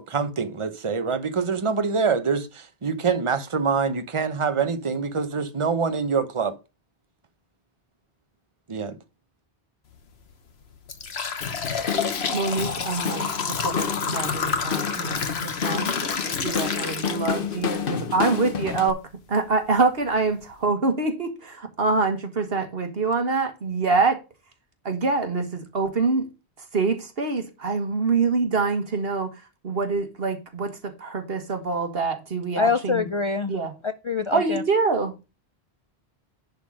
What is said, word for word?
hunting, let's say, right? Because there's nobody there. There's you can't mastermind, you can't have anything because there's no one in your club. The end. I'm with you, Elk. I, Elkin, I am totally one hundred percent with you on that. Yet, again, this is open, safe space. I'm really dying to know what is, like, what's the purpose of all that? Do we actually... I also agree. Yeah. I agree with Elkin. Oh, you do?